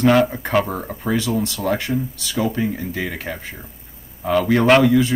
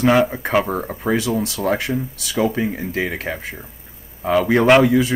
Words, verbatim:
not cover appraisal and selection, scoping, and data capture. Uh, we allow users